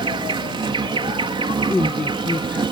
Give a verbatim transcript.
indiquita